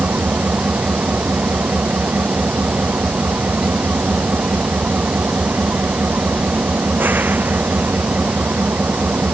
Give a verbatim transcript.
(no speech)